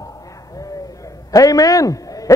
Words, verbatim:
Amen.